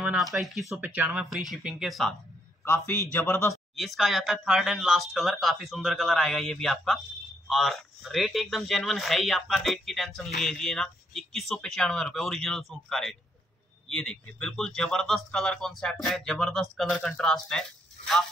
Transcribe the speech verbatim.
आपका इक्कीस सौ पचानवे फ्री शिपिंग के साथ, काफी जबरदस्त। ये इसका आ जाता है थर्ड एंड लास्ट कलर, काफी सुंदर कलर आएगा ये भी आपका, और रेट एकदम जेन्युइन है ही आपका, रेट की टेंशन लीजिए ना। इक्कीस सौ पचानवे रुपए ओरिजिनल सूट का रेट। ये देखिए बिल्कुल जबरदस्त कलर कॉन्सेप्ट है, जबरदस्त कलर कंट्रास्ट है, काफी